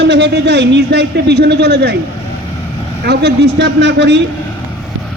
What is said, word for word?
হেঁটে যাই, নিজ দায়িত্বে পিছনে চলে যাই, কাউকে ডিস্টার্ব না করি।